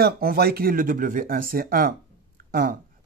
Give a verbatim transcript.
On va écrire le W un, c'est un, un,